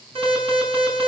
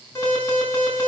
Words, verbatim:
(no speech)